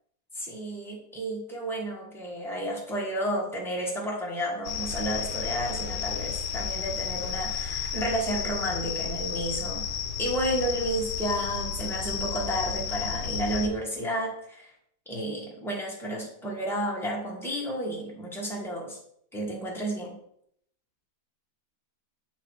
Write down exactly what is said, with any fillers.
Sí, y qué bueno que hayas podido tener esta oportunidad, ¿no? No solo de estudiar, sino tal vez también de tener una relación romántica en el mismo. Y bueno, Luis, ya se me hace un poco tarde para ir a la universidad. Y bueno, espero volver a hablar contigo y muchos saludos. Que te encuentres bien.